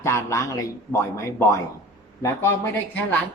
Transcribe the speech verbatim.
จานล้างอะไรบ่อยไหมบ่อยแล้วก็ไม่ได้แค่ล้าง